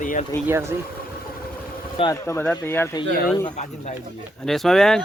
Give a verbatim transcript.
તૈયાર થઈ ગયા છે તો આજ તો બધા તૈયાર થઈ ગયા રેશમાબેન